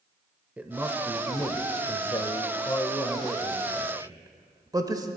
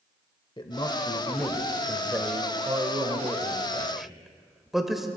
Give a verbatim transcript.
It must be admitted, is very, or rather old fashioned. But this